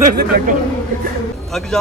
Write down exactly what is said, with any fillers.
थक जा